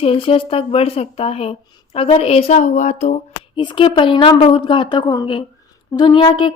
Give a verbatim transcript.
Celsius तक बढ़ सकता है। अगर ऐसा हुआ तो इसके परिणाम बहुत घातक होंगे। दुनिया के